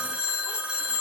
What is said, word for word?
(no speech)